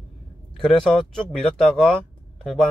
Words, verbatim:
그래서 쭉 밀렸다가 동반